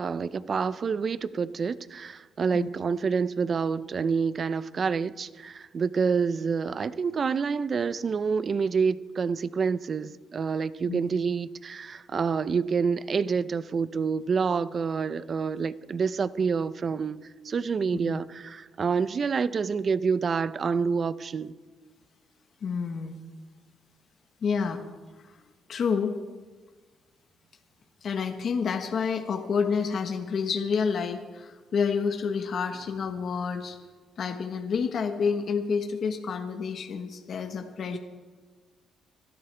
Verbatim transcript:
uh, like a powerful way to put it, uh, like confidence without any kind of courage. Because uh, I think online there's no immediate consequences. Uh, like you can delete, uh, you can edit a photo, blog, or, or like disappear from social media. And real life doesn't give you that undo option. Yeah, true. And I think that's why awkwardness has increased in real life. We are used to rehearsing our words, typing and retyping in face to face conversations. There's a pressure